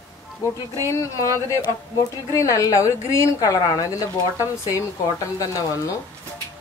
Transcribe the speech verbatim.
Bottle green മാതിരി, bottle green അല്ല, ഒരു ഗ്രീൻ കളറാണ്. ഇതിന്റെ ബോട്ടം സെയിം കോട്ടൺ തന്നെ വന്നു.